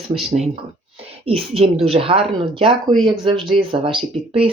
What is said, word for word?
смачненько. І всім дуже гарно дякую, як завжди, за ваші підписки.